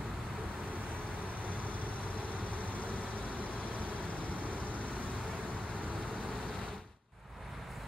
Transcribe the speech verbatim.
(no speech)